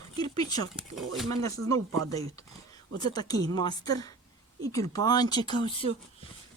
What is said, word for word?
кирпича. Ой, мене знову падають. Оце такий мастер. І тюльпанчика ось.